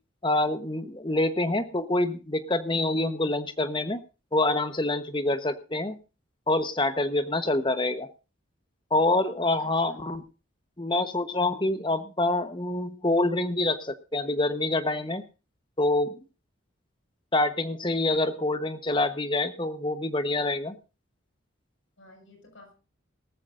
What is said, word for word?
आ, लेते हैं तो कोई दिक्कत नहीं होगी उनको लंच करने में। वो आराम से लंच भी कर सकते हैं और स्टार्टर भी अपना चलता रहेगा। और आ, हाँ, मैं सोच रहा हूँ कि अब कोल्ड ड्रिंक भी रख सकते हैं, अभी गर्मी का टाइम है तो स्टार्टिंग से ही अगर कोल्ड ड्रिंक चला दी जाए तो वो भी बढ़िया रहेगा। हाँ ये तो काफी